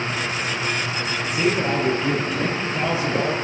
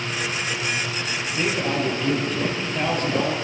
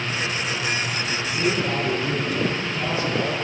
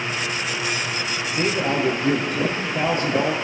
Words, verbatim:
Save all the good twenty thousand dollars.